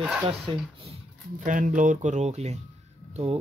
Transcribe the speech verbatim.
इसका से fan blower को रोक लें तो